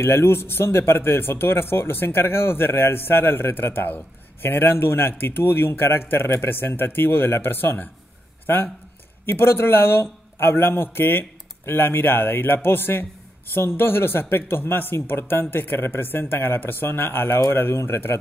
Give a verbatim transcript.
la luz son de parte del fotógrafo los encargados de realzar al retratado, generando una actitud y un carácter representativo de la persona. ¿Está? Y por otro lado, hablamos que la mirada y la pose son dos de los aspectos más importantes que representan a la persona a la hora de un retrato.